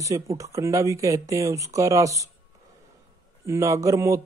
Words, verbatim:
इसे पुठकंडा भी कहते हैं, उसका रस नागरमोती